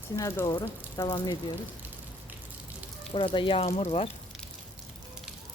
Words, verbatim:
içine doğru devam ediyoruz. Burada yağmur var.